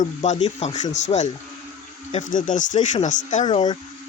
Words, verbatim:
body functions well. If the translation has error,